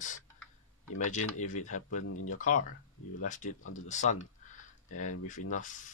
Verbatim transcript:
effects. Imagine if it happened in your car. You left it under the sun, and with enough